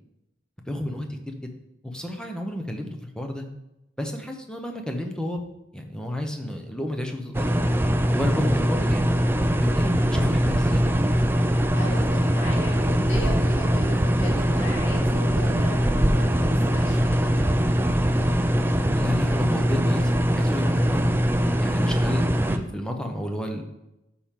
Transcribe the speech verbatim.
بياخد من وقتي كتير جدًا، وبصراحة يعني عمري ما كلمته في الحوار ده، بس أنا حاسس إن أنا مهما كلمته هو يعني هو عايز إن لقمة عيشه تفضل قدامه، وأنا باخد من الراجل يعني بالتالي مش عامل حاجة زيادة. فهل في معايير حدودية وكده والّا بتتكلم معاه عادي ما فيش؟ لا، لا، هو مقضّيها كويس، عايز أقول لك إن هو يعني أنا شغال في في المطعم أو اللي هو ال